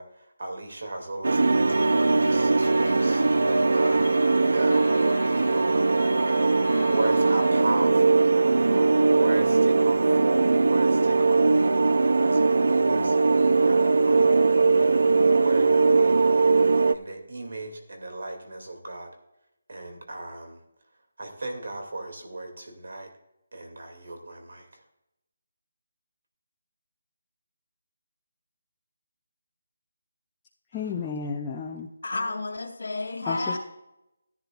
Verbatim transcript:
Alicia has always maintained this space that, you know, words are powerful, you know, words take on form, words take on meaning. As a universe being that word created in the image and the likeness of God. And um, I thank God for His word tonight, and I yield my mic. Amen. Um, I want to say happy